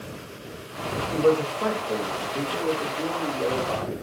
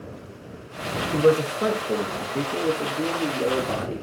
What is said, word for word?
He was a footballer, featured with a green yellow body.